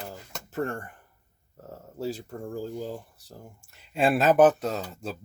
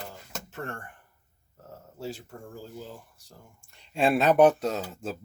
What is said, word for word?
uh, printer, uh, laser printer really well. So. And how about the the